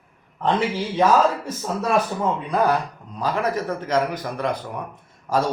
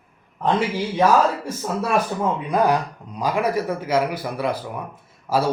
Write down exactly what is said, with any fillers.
அன்றைக்கி யாருக்கு சந்திராஷ்டமம் அப்படின்னா மக நட்சத்திரத்துக்காரங்களுக்கு சந்திராஷ்டமம். அதை